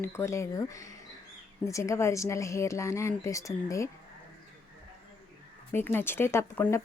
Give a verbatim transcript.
అనుకోలేదు. నిజంగా original hair లానే అనిపిస్తుంది. మీకు నచ్చితే తప్పకుండా